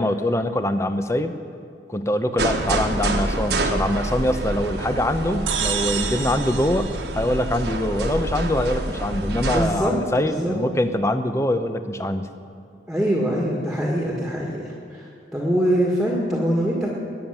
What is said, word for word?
ما بتقولوا هناكل عند عم سيد كنت اقول لكم لا تعالى عند عم عصام. طب عم عصام يا اسطى لو الحاجه عنده لو الجبنه عنده جوه هيقول لك عندي جوه، لو مش عنده هيقول لك مش عنده. انما عم بالظبط سيد بالظبط. ممكن تبقى عنده جوه يقول لك مش عندي. ايوه ايوه، ده حقيقه ده حقيقه. طب وفاهم، طب ولو انت